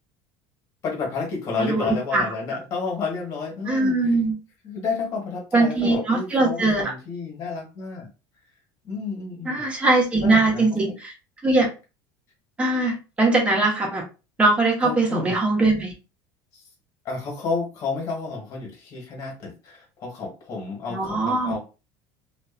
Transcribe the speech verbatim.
ปฏิบัติภารกิจของเรไาเรม่รียบรรู้้อยแลหร้ือวเปล่า? วันนั้นน่ะ เข้าห้องพักเรียบร้อย เออือ ม ได้รับความประทับใบจ างทแล้ีวก็บอก เนาเะ ที่เรฮ้ยเขาาเจออะ เป็นคนที่น่ารักมาก อือา ม ใช่ ๆ จริๆ ง น่ารักจริง ๆ ๆ คืออย่าง อา หลังจากนั้นล่ะค่ะ แบบน้องเขาได้เขเข้าาไปส่งในห้องด้วยไหม? อา เขา เขา เขาไม่เข้าห้องหรอก เขาอยู่ที่แค่หน้าตึก เพราะเขา ผมเอาอ๋ของให้เขา อ